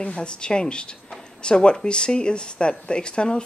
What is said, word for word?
has changed. So what we see is that the external